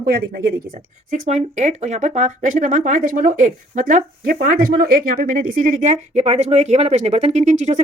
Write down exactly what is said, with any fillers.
को यहाँ देखना, ये देखिए साथ सिक्स पॉइंट एट और यहाँ पर प्रश्न क्रमांक पांच दशमलव एक, मतलब ये पांच दशमलव एक यहाँ पे मैंने इसीलिए लिख दिया है, ये पांच दशमलव एक ये वाला प्रश्न है। बर्तन किन किन चीजों से